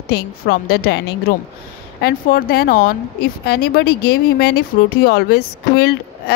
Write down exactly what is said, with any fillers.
thing from the dining room. And for then on, if anybody gave him any fruit, he always squealed